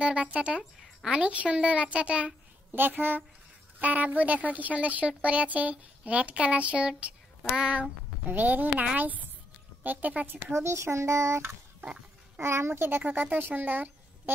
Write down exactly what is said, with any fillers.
সুন্দর বাচ্চাটা, অনেক সুন্দর বাচ্চাটা। দেখো তার আব্বু দেখো কি সুন্দর স্যুট পরে আছে, red colour sweet. Wow, very nice. দেখতে পাচ্ছ খুবই সুন্দর। আর আম্মুকে দেখো কত সুন্দর।